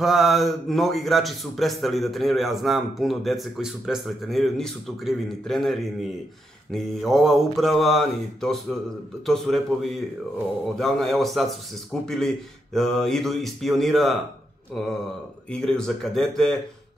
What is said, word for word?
Pa, mnogi igrači su prestali da treniraju, ja znam puno dece koji su prestali treniraju, nisu tu krivi ni treneri, ni, ni ova uprava, ni to su, to su repovi odavna, evo sad su se skupili, uh, idu iz pionira, uh, igraju za kadete,